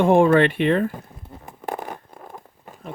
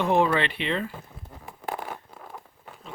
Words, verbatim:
hole right here.